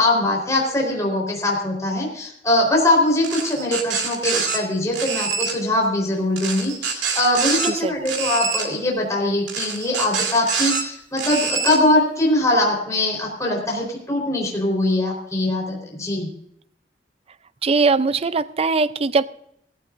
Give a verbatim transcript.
आम बात है, अक्सर ही लोगों के साथ होता है। अ, बस आप मुझे कुछ मेरे प्रश्नों के उत्तर दीजिए, फिर मैं आपको सुझाव भी ज़रूर दूँगी। अ, मुझे सबसे ज़रूर। पहले तो आप ये बताइए कि ये आदत आपकी मतलब कब और किन हालात में आपको लगता है कि टूटनी शुरू हुई है आपकी ये आदत? जी। जी अ, मुझे लगता है कि जब